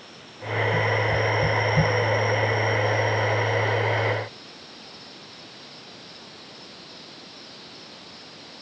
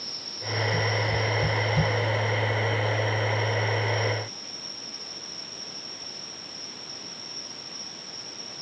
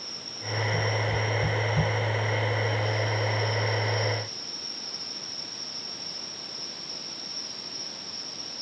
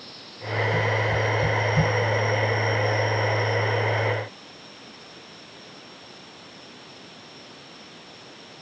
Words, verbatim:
(no speech)